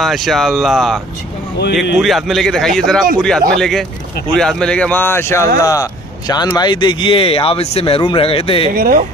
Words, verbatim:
माशाल्लाह। एक पूरी हाथ में लेके दिखाइए जरा, पूरी हाथ में लेके, पूरी हाथ में लेके, माशाल्लाह। शान भाई देखिए, आप इससे महरूम रह गए थे।